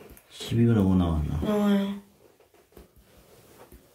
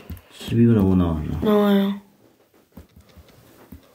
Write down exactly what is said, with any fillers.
십이가 너무 나왔나? 나와요.